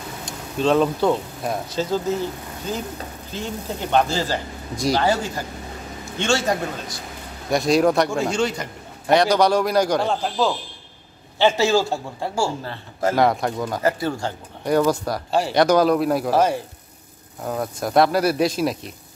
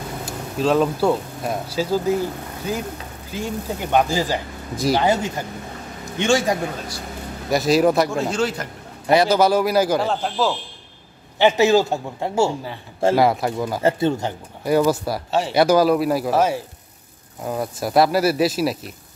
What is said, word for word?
hero Alam তো হ্যাঁ সে যদি ফিল্ম ফিল্ম থেকে বাদ হয়ে যায় জি নায়কই থাকবে না হিরোই থাকবে না দেশে হিরো থাকবে না হিরোই থাকবে না এত ভালো অভিনয় করে না থাকবো একটা হিরো থাকবো না থাকবো না না থাকবো না একটা হিরো থাকবো না এই অবস্থা এত ভালো অভিনয় করে আচ্ছা তা আপনাদের দেশি নাকি